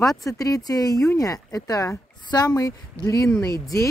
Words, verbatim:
двадцать третье июня – это самый длинный день